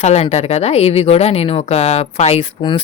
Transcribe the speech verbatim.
మసాలా అంటారు కదా, ఇవి కూడా నేను ఒక ఫైవ్ స్పూన్స్